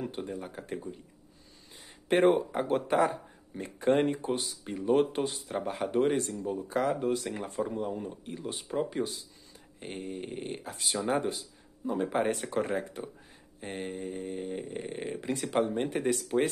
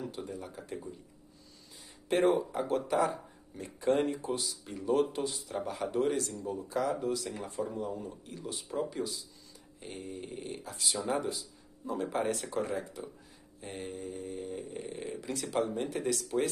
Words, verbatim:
de la categoría. Pero agotar mecánicos, pilotos, trabajadores involucrados en la Fórmula uno y los propios eh, aficionados no me parece correcto. Eh, principalmente después